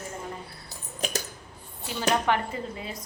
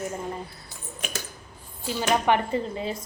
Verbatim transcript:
இதில் நம்ம சிம்மராக படுத்துக்கிட்டு